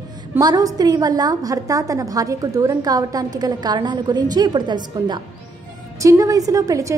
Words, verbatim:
మరో స్త్రీ వల్ల భర్త తన భార్యకు దూరం కావటానికి గల కారణాల గురించి ఇప్పుడు తెలుసుకుందాం. చిన్న వయసులో పెళ్లి